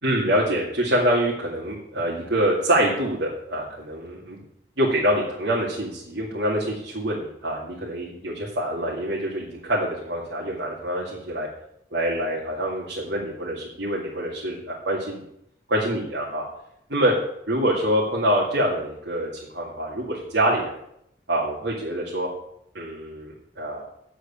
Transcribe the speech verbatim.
嗯，了解，就相当于可能呃一个再度的啊，可能又给到你同样的信息，用同样的信息去问你啊，你可能有些烦了，因为就是已经看到的情况下，又拿着同样的信息来来来，好像审问你，或者是逼问你，或者是啊关心关心你一样啊。那么如果说碰到这样的一个情况的话，如果是家里人啊，我会觉得说，嗯啊。